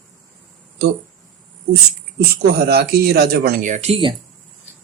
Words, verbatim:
तो उस उसको हरा के ये राजा बन गया, ठीक है।